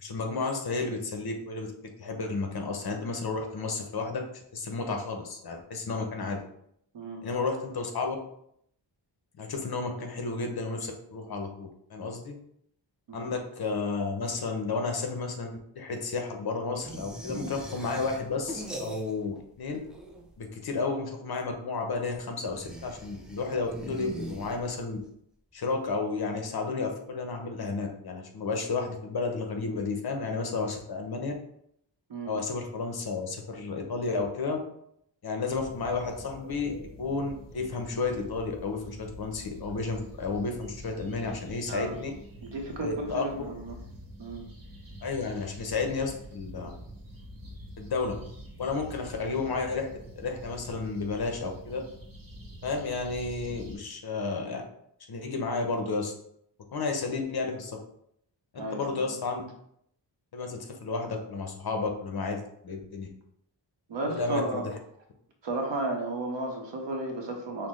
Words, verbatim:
مش المجموعة أصلا هي اللي بتسليك وهي اللي بتخليك تحب المكان أصلا. يعني أنت مثلا لو رحت المصيف لوحدك مش هتحس بمتعة خالص، يعني هتحس إن هو مكان عادي. مم. إنما لو رحت أنت وأصحابك هتشوف إن هو مكان حلو جدا ونفسك تروح على طول. فاهم قصدي؟ مم. عندك آه، مثلا لو أنا هسافر مثلا رحلة سياحة بره مصر أو كده، ممكن آخد معايا واحد بس أو اتنين بالكتير أوي. مش هاخد معايا مجموعة بقى اللي هي خمسة أو ستة، عشان الواحد أو اتنين دول يبقوا معايا مثلا شراكة، أو يعني يساعدوني أو في كل اللي أنا أعملها هناك، يعني عشان ما بقاش لوحدي في البلد الغريبة دي. فاهم؟ يعني مثلا لو أسافر ألمانيا او مم. اسافر فرنسا او اسافر ايطاليا او كده، يعني لازم اخد معايا واحد صاحبي يكون يفهم شويه ايطالي او يفهم شويه فرنسي او بيفهم او بيفهم شويه الماني، عشان ايه؟ اه يساعدني دي في فكرة برضه حلوة التاقلم. والله. مم. ايوه، يعني عشان يساعدني يا اسطى في ال- في الدوله. وانا ممكن أخ- اجيبه معايا رحله رحله مثلا ببلاش او كده. فاهم؟ يعني مش آه، يعني عشان يجي معايا برضه يا اسطى، وكمان هيساعدني يعني في السفر. انت ايوه برضه يا اسطى عندك مثلا تسافر لوحدك ولا مع صحابك ولا مع عيلتك ولا ايه الدنيا؟ والله يا ايه الاماكن اللي انت اسطى، تحب؟ بصراحة يعني هو معظم سفري بسافره مع